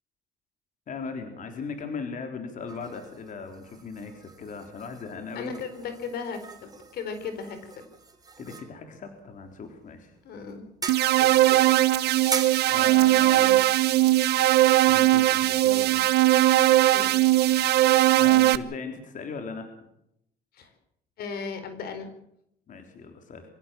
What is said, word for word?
يا مريم، عايزين نكمل لعب، نسأل بعض أسئلة ونشوف مين هيكسب كده عشان الواحد زهقان انا أوي. كده كده هكسب، كده كده هكسب. كده كده هكسب. طب هنشوف. ماشي. مم. آه هنشوف هنشوف يلا بينا. آه تبدأ أنت تسألي ولا أنا؟ آه، ابدا انا. ماشي، يلا سألي.